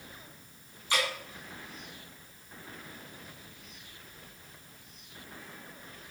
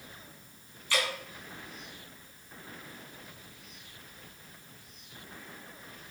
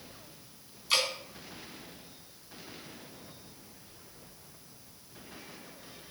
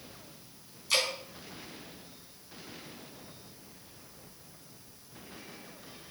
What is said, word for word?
(no speech)